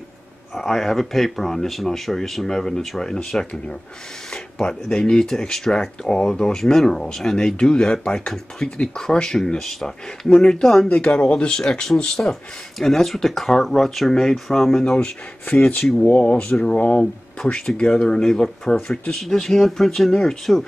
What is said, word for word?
I have a paper on this, and I'll show you some evidence right in a second here. But they need to extract all of those minerals, and they do that by completely crushing this stuff. When they're done, they got all this excellent stuff. And that's what the cart ruts are made from, and those fancy walls that are all pushed together and they look perfect. This, there's handprints in there too.